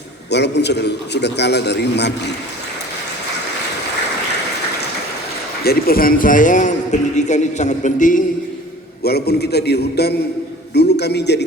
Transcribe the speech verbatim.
walaupun sudah, sudah kalah dari mati. Jadi pesan saya, pendidikan itu sangat penting. Walaupun kita di hutan, dulu kami jadi